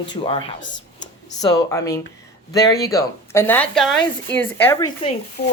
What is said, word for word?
to our house. So, I mean, there you go. And that, guys, is everything for